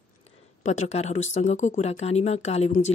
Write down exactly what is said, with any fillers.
पत्रकारहरूसँगको कुराकानीमा कालेबुङ